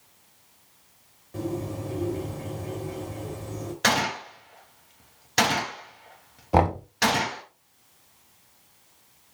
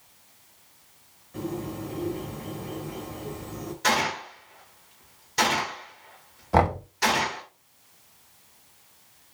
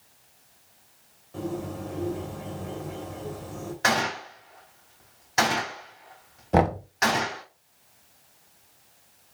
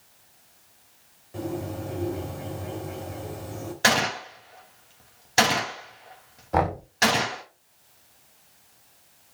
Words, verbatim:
(no speech)